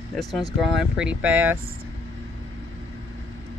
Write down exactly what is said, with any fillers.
This one's growing pretty fast.